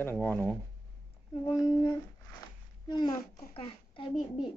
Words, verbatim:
Rất là ngon đúng không? Ngon nhưng mà có cả cái bị bị